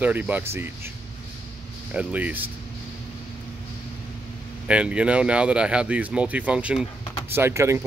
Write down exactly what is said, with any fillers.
thirty bucks each, at least. And you know, now that I have these multifunction side cutting